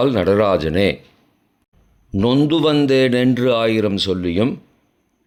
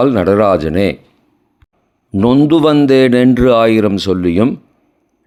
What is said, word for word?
அல் நடராஜனே. நொந்து வந்தேனென்று ஆயிரம் சொல்லியும்